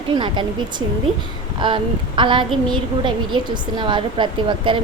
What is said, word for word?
నాకు అనిపించింది. అలాగే మీరు కూడా వీడియో చూస్తున్న వారు ప్రతి ఒక్కరు